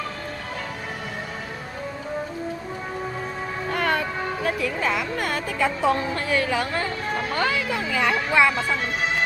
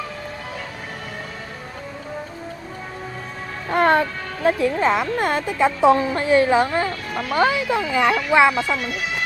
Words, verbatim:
à, nó triển lãm tới cả tuần hay gì lận á, mà mới có ngày hôm qua mà sao mình